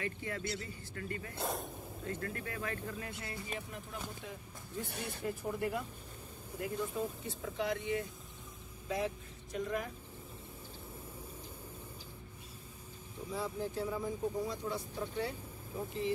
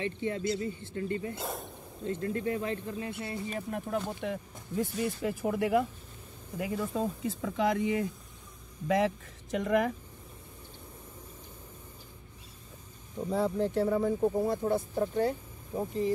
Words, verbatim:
White किया अभी अभी इस डंडी पे, तो इस डंडी पे वाइट करने से ये अपना थोड़ा बहुत विस भी इस पे छोड़ देगा। देखिए दोस्तों किस प्रकार ये बैक चल रहा है। तो मैं अपने कैमरामैन को कहूँगा थोड़ा सतर्क रहे, क्योंकि